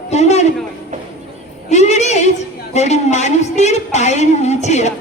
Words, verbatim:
তোমার নয়। ইংরেজ গরিব মানুষদের পায়ের নিচে